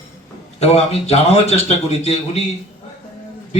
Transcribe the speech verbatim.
এবং আমি জানানোর চেষ্টা করি যে উনি